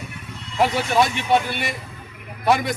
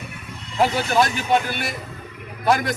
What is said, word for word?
కలిసి వచ్చే రాజకీయ పార్టీలని దాని మీద